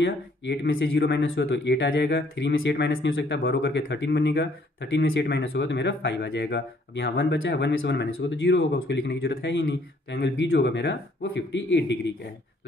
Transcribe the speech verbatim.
Eight में से zero minus हुआ तो एट आ जाएगा, थ्री में से एट माइनस नहीं हो सकता, बारो करके थर्टीन बनेगा, थर्टीन में से एट माइनस होगा तो मेरा फाइव आ जाएगा। अब यहाँ वन बचा है, वन में से वन माइनस होगा तो जीरो होगा, उसको लिखने की जरूरत है ही नहीं, तो एंगल बी जो होगा मेरा वो फिफ्टी एट डिग्री का है।